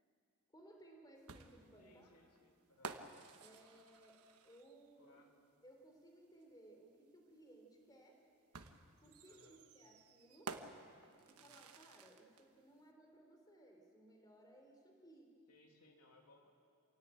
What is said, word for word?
Como eu tenho conhecimento de banco, é, eu, eu consigo entender o que, que o cliente quer, por que ele quer aquilo, e falar, cara, isso aqui não é bom para você, isso melhor é isso aqui. Sim, sim, não, é bom.